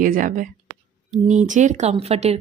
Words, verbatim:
যাবে। নিজের কমফর্টের